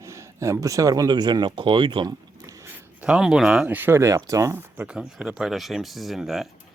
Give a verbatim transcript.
Yani bu sefer bunu da üzerine koydum. Tam buna şöyle yaptım. Bakın şöyle paylaşayım sizinle.